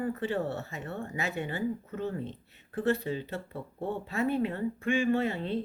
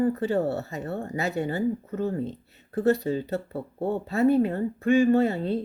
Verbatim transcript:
그러하여 낮에는 구름이 그것을 덮었고 밤이면 불 모양이